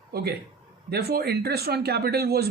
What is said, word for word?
Okay, therefore interest on capital was